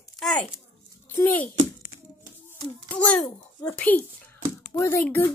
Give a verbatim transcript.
Hey, it's me. Blue. Repeat. Were they good?